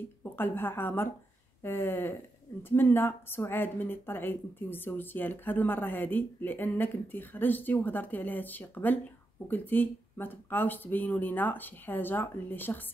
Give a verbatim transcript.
وقلبها عامر. أه نتمنى سعاد مني طلعي انت والزوج ديالك هاد المره هذه، لانك انت خرجتي وهضرتي على هذا الشيء قبل وقلتي ما تبقاوش تبينوا لينا شي حاجه اللي شخص